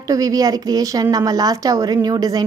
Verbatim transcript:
to V V R Creation. நம்ம லாஸ்டா ஒரு நியூ டிசைன்